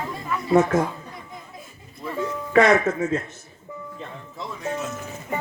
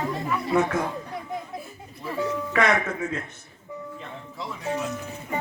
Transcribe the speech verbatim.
नका काय हरकत नाही द्या.